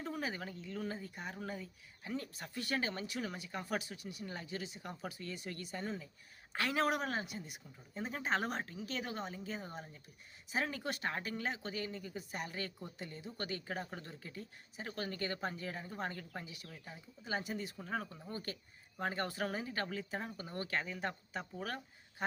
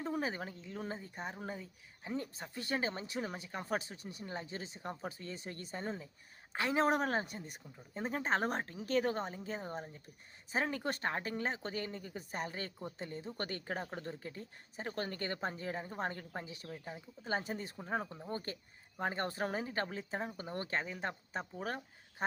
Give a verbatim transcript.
ఉన్నది, మనకి ఇల్లు ఉన్నది, కారు ఉన్నది, అన్ని సఫిషియెంట్గా మంచిగా ఉన్నాయి, మంచి కంఫర్ట్స్, చిన్న చిన్న లగ్జరీస్ కంఫర్ట్స్, ఏసీ గీసీ అన్నీ ఉన్నాయి. అయినా కూడా వాళ్ళు లంచం తీసుకుంటాడు. ఎందుకంటే అలవాటు, ఇంకేదో కావాలి ఇంకేదో కావాలని చెప్పి. సరే నీకు స్టార్టింగ్లో కొద్దిగా నీకు శాలరీ ఎక్కువ వస్తలేదు, కొద్దిగా ఇక్కడ అక్కడ దొరికేటి, సరే కొద్దిగా నీకు ఏదో పని చేయడానికి వానికి పని చేసి పెట్టడానికి కొద్దిగా లంచం తీసుకుంటాను అనుకుందాం, ఓకే. వానికి అవసరం లేని డబ్బులు ఇస్తాను అనుకుందాం, ఓకే. అదేం తప్పు తప్పు కూడా